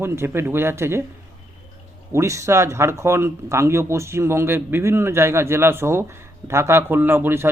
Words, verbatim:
এখন ঝেঁপে ঢুকে যাচ্ছে যে উড়িষ্যা, ঝাড়খণ্ড, গাঙ্গেয় পশ্চিমবঙ্গের বিভিন্ন জায়গা জেলা সহ ঢাকা, খুলনা, বরিশাল